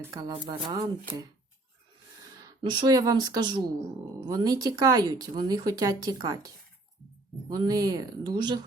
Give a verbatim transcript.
колаборанти. Ну, що я вам скажу? Вони тікають, вони хочуть тікати. Вони дуже